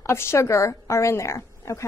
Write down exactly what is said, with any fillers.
of sugar are in there, okay?